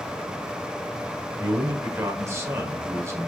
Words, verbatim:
You only begotten Son, who is in